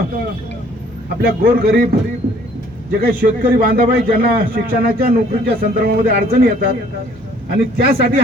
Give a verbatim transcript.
आपल्या गोरगरीब जे काही शेतकरी बांधव आहेत ज्यांना शिक्षणाच्या नोकरीच्या संदर्भामध्ये अडचणी येतात आणि त्यासाठी